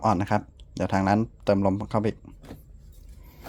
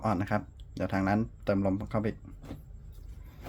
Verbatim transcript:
อ่อนนะครับเดี๋ยวทางนั้นเติมลมเข้าไป